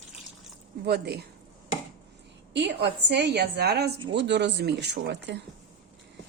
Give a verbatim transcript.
води. І оце я зараз буду розмішувати.